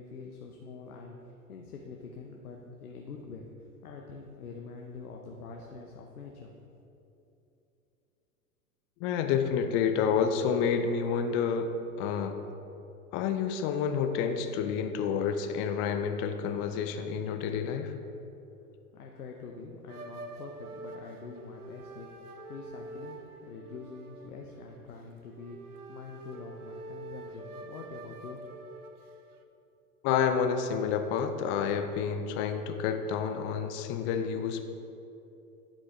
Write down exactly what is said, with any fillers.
feel so small and insignificant, but in a good way. I think they remind you of the vastness of nature. Yeah, definitely. It also made me wonder, uh, are you someone who tends to lean towards environmental conversation in your daily life? I try to be. I'm not perfect, but I do my best with recycling, reducing waste, and trying to be mindful of my consumption. What about you? I am on a similar path. I have been trying to cut down on single use